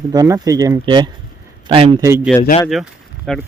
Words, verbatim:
તો નથી, કેમ કે ટાઈમ થઈ ગયો જાજો તડકો